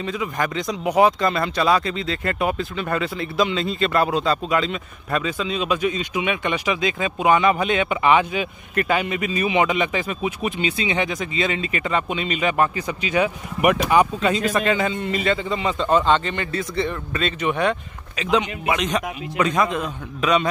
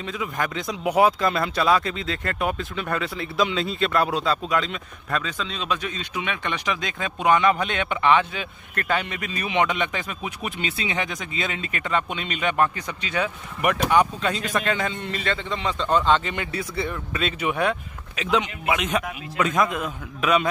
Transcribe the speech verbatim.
में जो वाइब्रेशन बहुत कम है, हम चला के भी देखें टॉप स्पीड में वाइब्रेशन एकदम नहीं के बराबर होता है। आपको गाड़ी में वाइब्रेशन नहीं होगा। बस जो इंस्ट्रूमेंट क्लस्टर देख रहे हैं पुराना भले है, पर आज के टाइम में भी न्यू मॉडल लगता है। इसमें कुछ कुछ मिसिंग है, जैसे गियर इंडिकेटर आपको नहीं मिल रहा है, बाकी सब चीज़ है, बट आपको कहीं भी सेकेंड हैंड मिल जाए तो एकदम मस्त। और आगे में डिस्क ब्रेक जो है एकदम बढ़िया बढ़िया ड्रम है।